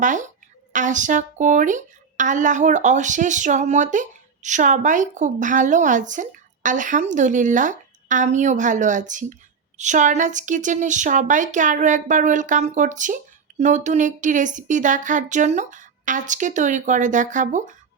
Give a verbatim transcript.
সবাই আশা করি আল্লাহর অশেষ রহমতে সবাই খুব ভালো আছেন। আলহামদুলিল্লাহ আমিও ভালো আছি। স্বর্ণাজ কিচেনে সবাইকে আরও একবার ওয়েলকাম করছি নতুন একটি রেসিপি দেখার জন্য। আজকে তৈরি করে দেখাবো